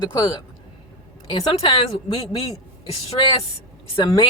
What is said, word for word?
the club. And sometimes we, we stress some man